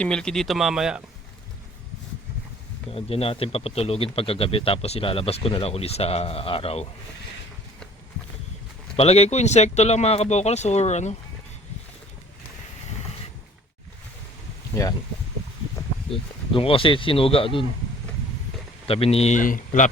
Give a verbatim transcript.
Si Milky dito mamaya. Diyan natin papatulogin pagkagabi, tapos ilalabas ko na lang ulit sa araw. Palagay ko insekto lang mga kabokals or ano. Yan. Doon ko kasi sinuga doon. Tabi ni